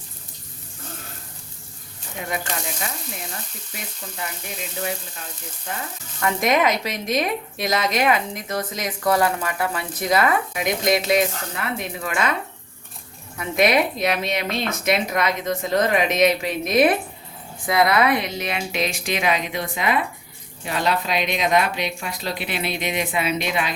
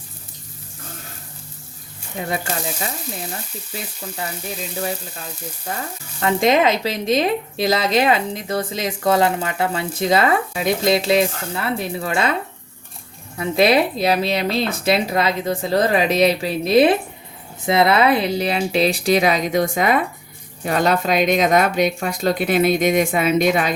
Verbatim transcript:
ఎర్ర కాలేక నేను తిప్పేసుకుంటా అండి, రెండు వైపులు కాల్ చేస్తా. అంతే అయిపోయింది. ఇలాగే అన్ని దోశలు వేసుకోవాలన్నమాట. మంచిగా రెడీ ప్లేట్లో వేసుకున్నా దీన్ని కూడా. అంతే యమీ యమీ ఇన్స్టెంట్ రాగి దోశలు రెడీ అయిపోయింది. సరా హెల్దీ అండ్ టేస్టీ రాగి దోశ. ఇవాళ ఫ్రైడే కదా, బ్రేక్ఫాస్ట్లోకి నేను ఇదే చేశానండి రాగి